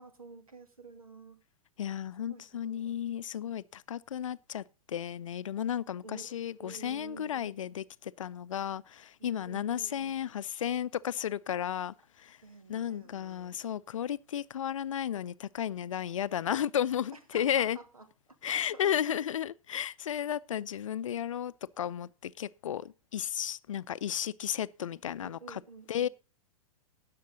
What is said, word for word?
あ、尊敬するな。いやー、本当すごいすごい。にすごい高くなっちゃって、ネイルもなんかう昔ごせんえんぐらん。いでできてたのが、今うん。ななせんえん、はっせんえんとかするから、そうだなんよかそう、ね。クオリティ変わらないのに高い値段嫌だなと思って、それだったら自分でやろうとか思って結構一式、なんか一式セットみたいなの買っうんうん。て、